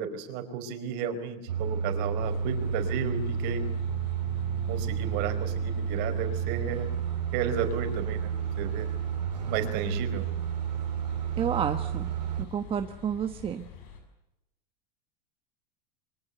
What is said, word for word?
A pessoa conseguir realmente, como o casal lá, fui para o Brasil e fiquei, consegui morar, consegui me virar, deve ser realizador também, né? Você vê, mais tangível. Eu acho, eu concordo com você.